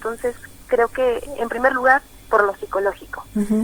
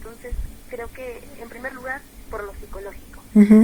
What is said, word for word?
Entonces creo que en primer lugar por lo psicológico. Uh-huh.